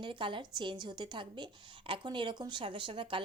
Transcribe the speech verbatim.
এর colour change হতে থাকবে। এখন এরকম সাদা সাদা কালার